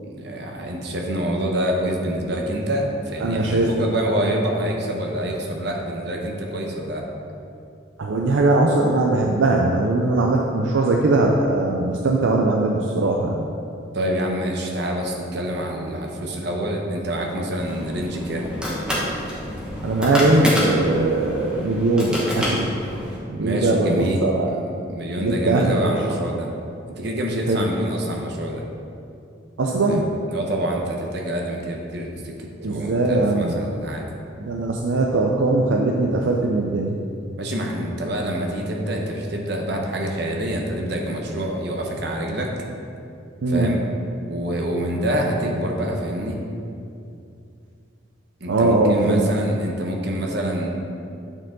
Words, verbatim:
آه، انت شايف ان الموضوع ده كويس بالنسبه لك انت، فاهمني؟ انا يعني شايف فوقك بقى هو هيربح هيكسب ولا هيخسر، لا بالنسبه لك انت كويس ولا لا؟ هو دي حاجه انا اصلا انا بحبها، يعني اظن ان انا لو عملت مشروع زي كده هبقى مستمتع وانا بعمله الصراحه يعني. طيب يا عم ماشي، تعالى بس نتكلم عن عن الفلوس الاول. انت معاك مثلا رينج كام؟ انا معايا رينج آه، مليون مليون ده ماشي لو جميل. مليون ده هجيب جميل قوي على ذهب. المشروع ده. انت كده كده مش هتدفع مليون اصلا على المشروع ده. اصلا لا طبعا انت هتحتاج اقل من كده بكتير، سكه ازاي سبعمية الف يعني؟ مثلا عادي. ده انا سمعت ارقام خلتني اتقفلت من الدنيا. ماشي، ما انت بقى لما تيجي تبدا انت مش هتبدا بقى بحاجه خياليه، انت هتبدا بمشروع يوقفك على رجلك، امم. فاهم؟ و- ومن ده هتكبر بقى، فاهمني؟ اه انت اه ممكن فهمت. مثلا انت ممكن مثلا